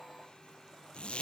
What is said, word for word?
(no speech)